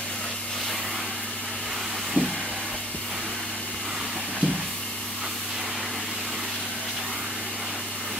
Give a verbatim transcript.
(no speech)